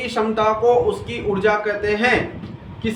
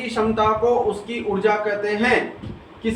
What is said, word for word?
क्षमता को उसकी ऊर्जा कहते हैं। किस